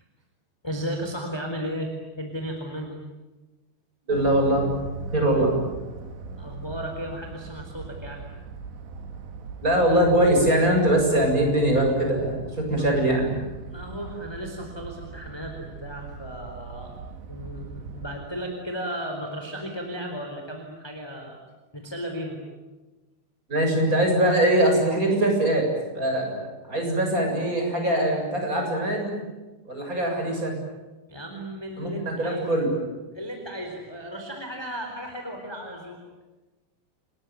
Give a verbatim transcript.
ازيك يا صاحبي؟ عامل ايه؟ إيه الدنيا؟ طمني. الحمد لله والله. خير والله. اخبارك ايه؟ محدش سمع صوتك يعني. لا والله كويس يعني انت بس يعني ايه الدنيا بقى كده شويه مشاغل يعني. اهو انا لسه مخلص امتحانات وبتاع ف بعت لك كده، ما ترشح لي كام لعبة ولا كام حاجة نتسلى بيهم. ماشي، انت عايز بقى ايه؟ اصل الحاجات دي فيها فئات، عايز مثلا ايه؟ حاجه بتاعت العاب زمان ولا حاجه حديثه؟ يا عم اللي ممكن انت اعملها في عايزه. كله. اللي انت عايزه، رشح لي حاجة حاجة حلوة كده على ذوقك.